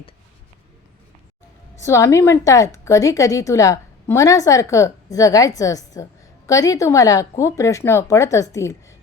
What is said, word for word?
स्वामी म्हणतात, कधी कधी तुला मनासारखं जगायचं असतं. कधी तुम्हाला खूप प्रश्न पडत असतील